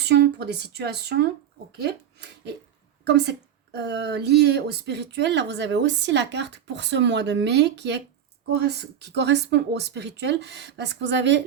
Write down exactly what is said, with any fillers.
solutions pour des situations, ok. Et comme c'est euh, lié au spirituel, là, vous avez aussi la carte pour ce mois de mai qui est qui correspond au spirituel, parce que vous avez